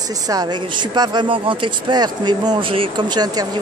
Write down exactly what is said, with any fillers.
C'est ça, je ne suis pas vraiment grande experte, mais bon, j'ai, comme j'ai interviewé